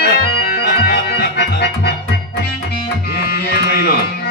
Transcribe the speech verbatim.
ఏమైనా